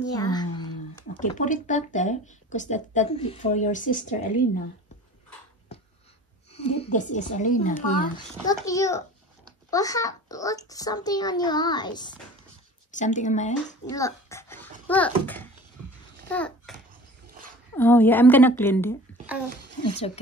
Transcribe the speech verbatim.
Yeah. Ah, okay, put it back there because that that for your sister Elena. This is Elena Mama, here. Look, you. What ha look something on your eyes. Something on my eyes? Look, look, look. Oh yeah, I'm gonna clean it. Oh. It's okay.